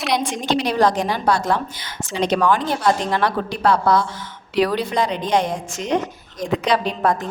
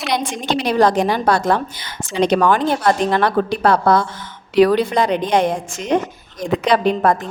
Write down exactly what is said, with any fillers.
Friends, இன்றைக்கி mini vlog என்னன்னு பார்க்கலாம். ஸோ இன்றைக்கி மார்னிங்கே பார்த்தீங்கன்னா குட்டி பாப்பா பியூட்டிஃபுல்லாக ரெடி ஆயாச்சு. எதுக்கு அப்படின்னு பார்த்தீங்கன்னா